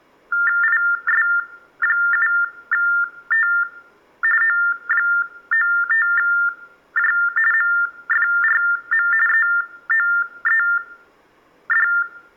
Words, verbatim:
(no speech)